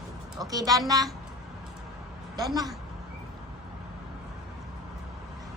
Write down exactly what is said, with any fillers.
Okay, done na. Done na.